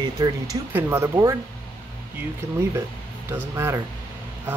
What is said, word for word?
a thirty-two pin motherboard, you can leave it. Doesn't matter.